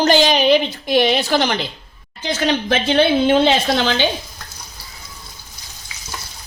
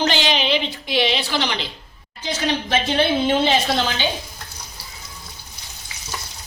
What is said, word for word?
వేసుకుందామండి. చేసుకున్న బజ్జీలు నూనెలో వేసుకుందామండి.